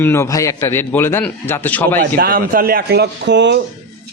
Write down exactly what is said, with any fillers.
ভাই একটা রেট বলে দেন যাতে সবাই দাম চালে এক লক্ষ